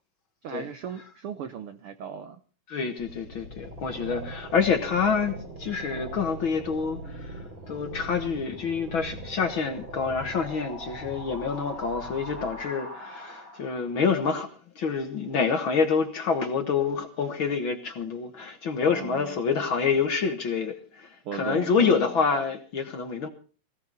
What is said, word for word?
这还是对生生活成本太高了。对对对对对，我觉得，而且它就是各行各业都都差距，就因为它是下限高，然后上限其实也没有那么高，所以就导致就是没有什么行，就是哪个行业都差不多都 OK 的一个程度，就没有什么所谓的哦，行业优势之类的。可能如果我懂。有的话，也可能没那么